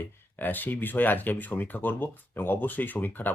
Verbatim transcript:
সেই বিষয়ে আজকে আমি সমীক্ষা করব এবং অবশ্যই সমীক্ষাটা